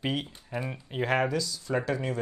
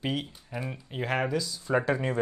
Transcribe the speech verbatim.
P, and you have this Flutter new web